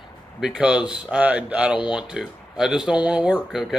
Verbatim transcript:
because I, I don't want to. I just don't want to work, okay?